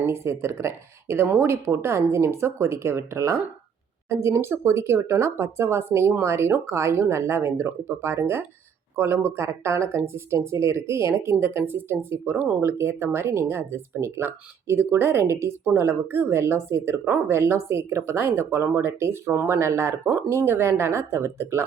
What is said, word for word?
தண்ணி சேர்த்துருக்குறேன். இதை மூடி போட்டு அஞ்சு நிமிஷம் கொதிக்க விட்டுறலாம். அஞ்சு நிமிஷம் கொதிக்க விட்டோன்னா பச்சை வாசனையும் மாறிடும், காயும் நல்லா வெந்துடும். இப்போ பாருங்கள், குழம்பு கரெக்டான கன்சிஸ்டன்சியில் இருக்குது. எனக்கு இந்த கன்சிஸ்டன்சி போகிறோம், உங்களுக்கு ஏற்ற மாதிரி நீங்கள் அட்ஜஸ்ட் பண்ணிக்கலாம். இது கூட ரெண்டு டீஸ்பூன் அளவுக்கு வெல்லம் சேர்த்துருக்குறோம். வெல்லம் சேர்க்குறப்ப தான் இந்த குழம்போட டேஸ்ட் ரொம்ப நல்லாயிருக்கும். நீங்கள் வேண்டானா தவிர்த்துக்கலாம்.